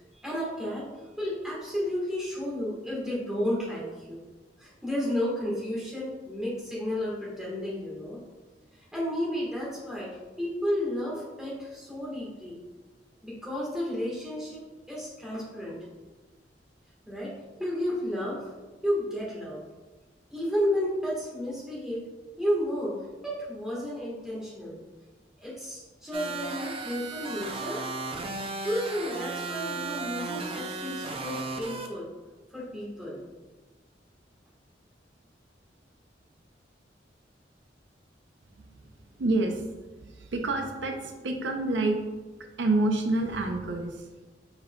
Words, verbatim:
And a cat will absolutely show you if they don't like you. There's no confusion, mixed signal, or pretending, you know. And maybe that's why people love pet so deeply because the relationship is transparent, right? You give love, you get love. Even when pets misbehave, you know it wasn't intentional. It's just their playful nature. Hmm, that's why you know losing pet feels so painful for people. Yes, because pets become like emotional anchors.